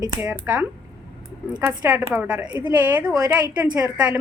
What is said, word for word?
ചേർക്കാം. Custard powder ഇതിലേത് ഒരു item ചേർത്താലും